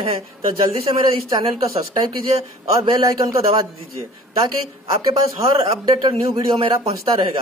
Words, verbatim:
हैं तो जल्दी से मेरे इस चैनल को सब्सक्राइब कीजिए और बेल आइकन को दबा दीजिए ताकि आपके पास हर अपडेटेड न्यू वीडियो मेरा पहुंचता रहेगा।